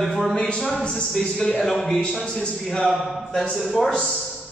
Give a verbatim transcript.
Deformation, this is basically elongation since we have tensile force.